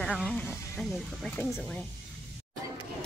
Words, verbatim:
Oh, I need to put my things away.